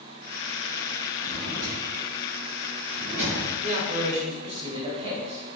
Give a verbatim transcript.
The operations proceeded apace.